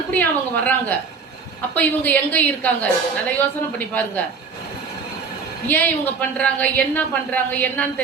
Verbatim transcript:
அப்படி அவங்க வர்றாங்க. அப்ப இவங்க எங்க இருக்காங்க? நல்லா யோசனை பண்ணி பாருங்க. ஏன் இவங்க பண்றாங்க, என்ன பண்றாங்க, என்னன்னு